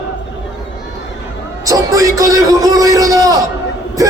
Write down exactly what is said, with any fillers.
산부인과들 근무로 일어나